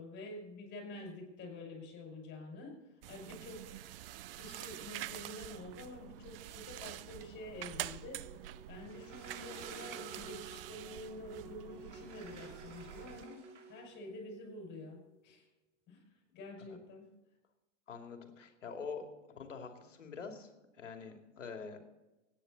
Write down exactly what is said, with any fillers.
ve bilemezdik de böyle bir şey olacağını. Ayrıca çok güçlü insanların oldu ama çok güçlü başka bir şeye evrildi. Bence şu anda bir olduğunu düşünmüyorum ama her şeyde bizi buldu ya. Gerçekten. Anladım. Ya o konuda haklısın biraz. Yani e,